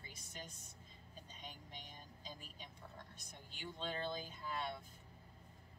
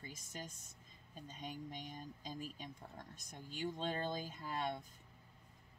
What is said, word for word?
Priestess and the Hangman and the Emperor. So you literally have